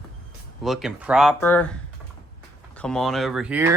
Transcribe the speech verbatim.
Looking proper. Come on over here.